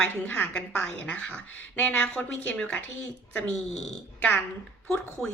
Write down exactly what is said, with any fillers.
หมายถึงห่างกันไปนะคะในอนาคตมีเกณฑ์มีโอกาสที่จะมีการพูดคุย